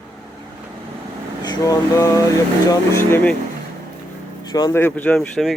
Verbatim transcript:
Şu anda yapacağım işlemi Şu anda yapacağım işlemi